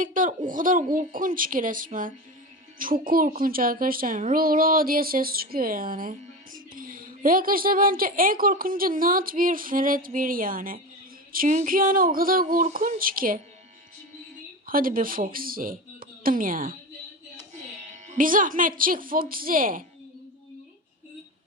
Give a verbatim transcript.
O kadar korkunç ki resmen. Çok korkunç arkadaşlar. Ro ro diye ses çıkıyor yani. Ve arkadaşlar bence en korkuncu Not bir Fred bir yani. Çünkü yani o kadar korkunç ki. Hadi be Foxy. Bıktım ya. Bir zahmet çık Foxy.